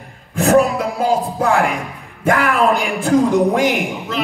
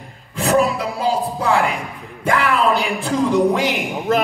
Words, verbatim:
from the moth's body down into the wing.